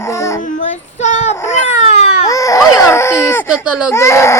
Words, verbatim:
Sobra! Ay, artista talaga yan,